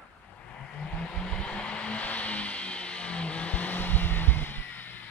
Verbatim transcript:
(no speech)